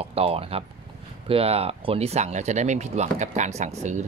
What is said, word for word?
บอกต่อนะครับเพื่อคนที่สั่งแล้วจะได้ไม่ผิดหวังกับการสั่งซื้อ